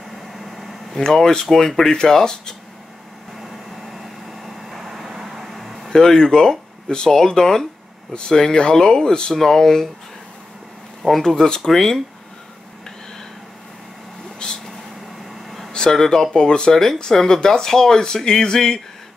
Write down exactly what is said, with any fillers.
Now it's going pretty fast. Here you go. It's all done. It's saying hello. It's now onto the screen. Set it up over settings, and that's how it's easy